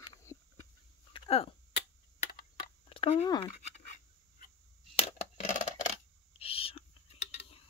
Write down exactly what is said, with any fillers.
Oh. What's going on? Sorry.